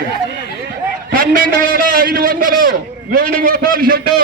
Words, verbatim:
పన్నెండు వేల ఐదు వందలు వేణుగోపాల్ శెట్టి.